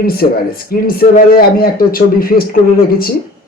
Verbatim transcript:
Screen সেভারে screen সেভারে আমি একটা ছবি ফিক্সড করে রেখেছি।